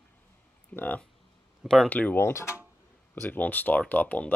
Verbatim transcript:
Nah, apparently you won't, because it won't start up on